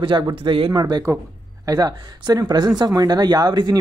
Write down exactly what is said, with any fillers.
ಆಗ್ಬಿಡ್ತಿದೆ, ಏನು ಮಾಡಬೇಕು ಆಯಿತಾ. ಸೊ ನಿಮ್ಮ ಪ್ರೆಸೆನ್ಸ್ ಆಫ್ ಮೈಂಡನ್ನು ಯಾವ ರೀತಿ